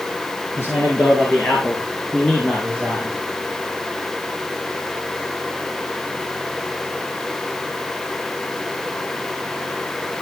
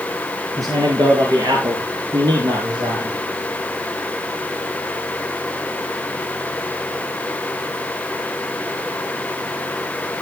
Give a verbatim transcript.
The same would go about the apple. He need not reside.